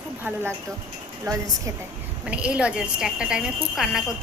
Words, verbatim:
খুব ভালো লাগতো লজেন্স খেতে, মানে এই লজেন্সটা একটা টাইমে খুব কান্না করতে